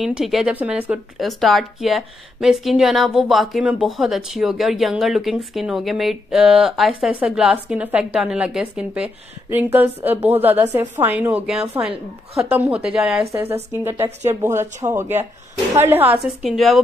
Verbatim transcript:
ठीक है, जब से मैंने इसको स्टार्ट किया है मेरी स्किन जो है ना वो वाकई में बहुत अच्छी हो गई और यंगर लुकिंग स्किन हो गई। मेरी Aahista Aahista glass skin effect आने लग गया स्किन पे, रिंकल्स बहुत ज्यादा से फाइन हो गए, फाइन खत्म होते जा रहे हैं आहिस्ता आहिस्ता, स्किन का टेक्सचर बहुत अच्छा हो गया, हर लिहाज से स्किन जो है वो